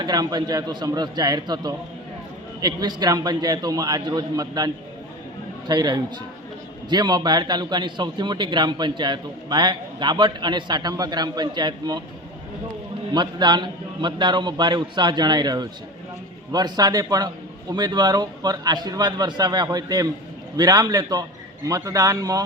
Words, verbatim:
ગ્રામ પંચાયતો સમરસ જાહેર થતો એકવીસ ગ્રામ પંચાયતોમાં આજરોજ મતદાન થઈ રહ્યું છે, જેમાં બાયડ તાલુકાની સૌથી મોટી ગ્રામ પંચાયતો ગાબટ અને સાઠંબા ગ્રામ પંચાયતમાં મતદાન મતદારોમાં ભારે ઉત્સાહ જણાઈ રહ્યો છે. વરસાદે પણ ઉમેદવારો પર આશીર્વાદ વરસાવ્યા હોય તેમ વિરામ લેતો મતદાનમાં